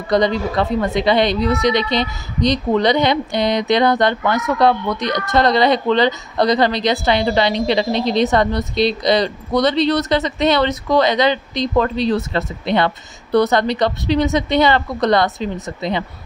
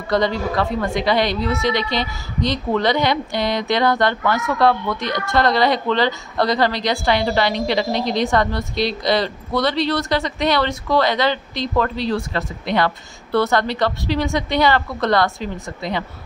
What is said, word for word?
Colour भी काफ़ी मज़े का है। व्यूज़ से देखें, ये कूलर है तेरह हज़ार पाँच सौ का, बहुत ही अच्छा लग रहा है कूलर। अगर घर में गेस्ट आए तो डाइनिंग पे रखने के लिए साथ में उसके कूलर भी यूज़ कर सकते हैं और इसको एज अ टी पॉट भी यूज़ कर सकते हैं आप। तो साथ में कप्स भी मिल सकते हैं और आपको गिलास भी मिल सकते हैं।